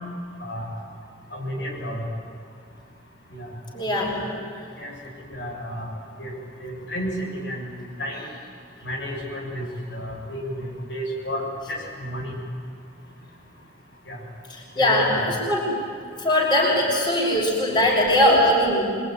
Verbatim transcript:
uh, a mediator. Yeah. Yeah. So they are setting a, uh, a, a trend setting and time management is uh, being in place for just money. Yeah. And Yeah, uh, for, for them it's so useful that they are earning.